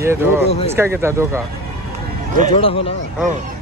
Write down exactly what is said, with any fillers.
ये दो, इसका कितना दो का? दो जोड़ा हो ना। हाँ